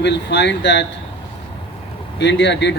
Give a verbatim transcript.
will find that India did